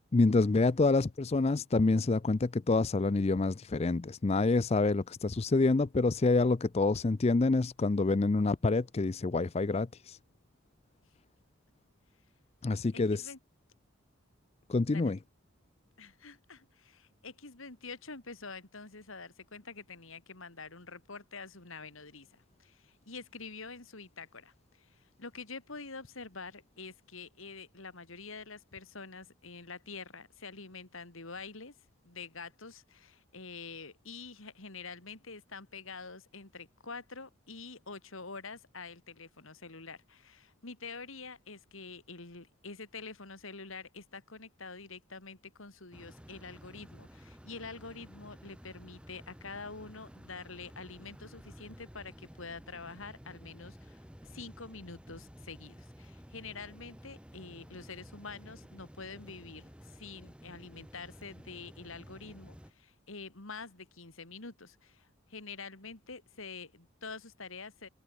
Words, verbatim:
Mientras ve a todas las personas, también se da cuenta que todas hablan idiomas diferentes. Nadie sabe lo que está sucediendo, pero si hay algo que todos entienden es cuando ven en una pared que dice Wi-Fi gratis. Así que des- X veinte, dale. continúe. X veintiocho empezó entonces a darse cuenta que tenía que mandar un reporte a su nave nodriza y escribió en su bitácora. Lo que yo he podido observar es que eh, la mayoría de las personas en la Tierra se alimentan de bailes, de gatos, eh, y generalmente están pegados entre cuatro y ocho horas al teléfono celular. Mi teoría es que el, ese teléfono celular está conectado directamente con su Dios, el algoritmo, y el algoritmo le permite a cada uno darle alimento suficiente para que pueda trabajar al menos cinco minutos seguidos. Generalmente eh, los seres humanos no pueden vivir sin alimentarse del algoritmo eh, más de quince minutos. Generalmente se, todas sus tareas se